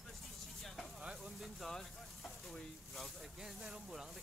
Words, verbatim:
喺岸邊站都會有誒，驚咩都冇人的。